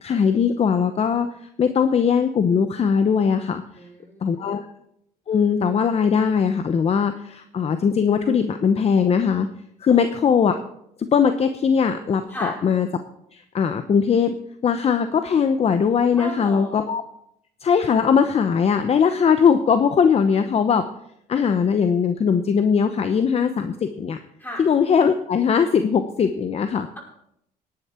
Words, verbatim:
ขายดีกว่า แล้วก็ไม่ต้องไปแย่งกลุ่มลูกค้าด้วยอะค่ะ แต่ว่า อืม แต่ว่ารายได้อะค่ะ หรือว่า อ่า จริง ๆ วัตถุดิบอะมันแพงนะคะ คือแม็คโครอะ ซูเปอร์มาร์เกตที่เนี่ยรับคข่อะ งมาจาก อ่า กรุงเทพ ราคาก็แพงกว่าด้วยนอ้าวะคเหะ รแล้วก็ อ? ใช่ค่ะ แล้วเอามาขายอะได้ราคาถูกกว่า เพราะคนแถวเนี้ยเขาแบบ อาหารอะ อย่าง อย่างขนมจีนน้ำเงี้ยวขาย ยี่บห้าสามสิบ อย่างเงี้ย ค่ที่ะ กรุงเทพขาย ห้าสิบหกสิบ อย่างเงี้ยค่ะ